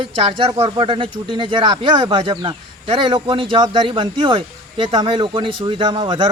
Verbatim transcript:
ચાર ચાર કોર્પોરેટરને ચૂંટીને જ્યારે આપ્યા હોય ભાજપના, ત્યારે એ લોકોની જવાબદારી બનતી હોય કે તમે લોકોની સુવિધામાં વધારો